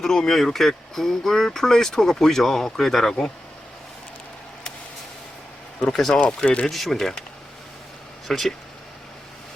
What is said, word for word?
들어오면 이렇게 구글 플레이 스토어가 보이죠. 업그레이드하라고. 이렇게 해서 업그레이드 해주시면 돼요. 설치.